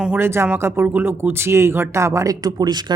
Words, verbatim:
শহরের জামা কাপড়গুলো গুছিয়ে এই ঘরটা আবার একটু পরিষ্কার